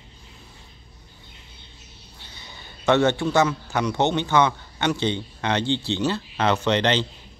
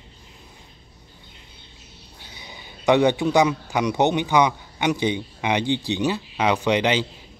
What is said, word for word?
Từ trung tâm thành phố Mỹ Tho, anh chị à, di chuyển à, về đây